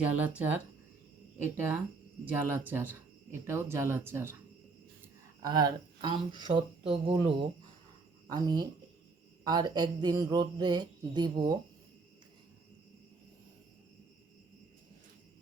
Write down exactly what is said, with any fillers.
জালাচার, এটা জালাচার, এটাও জালাচার। আর আমসত্ত্বগুলো আমি আর একদিন রোদে দিব।